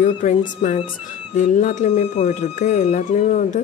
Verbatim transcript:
Trends maths இது எல்லாத்துலேயுமே போயிட்டுருக்கு. எல்லாத்துலேயுமே வந்து